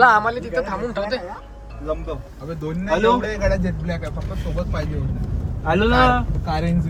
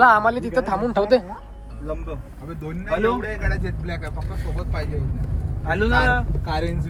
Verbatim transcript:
आम्हाला तिथं थांबून ठेवते. हॅलो, जेट ब्लॅक आहे फक्त सोबत पाहिजे. हॅलो ना, कारेंज